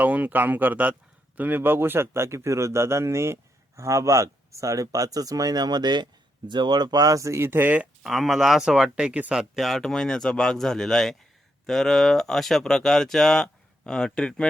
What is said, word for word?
जाऊन काम करतात। तुम्ही बघू शकता की फिरोजदादांनी हा बाग साडेपाचच महिन्यामध्ये जवळपास इथे आम्हाला असं वाटतंय की सात ते आठ महिन्याचा बाग झालेला आहे। तर अशा प्रकारच्या ट्रीटमेंट